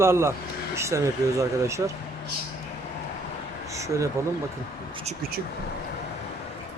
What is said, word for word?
Larla işlem yapıyoruz arkadaşlar. Şöyle yapalım, bakın küçük küçük